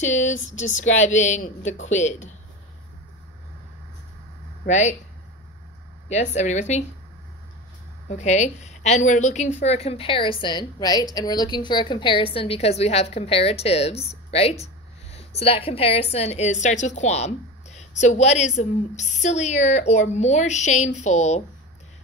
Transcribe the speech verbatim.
is describing the quid. Right? Yes? Everybody with me? Okay. And we're looking for a comparison, right? And we're looking for a comparison because we have comparatives, right? So that comparison is starts with quam. So what is sillier or more shameful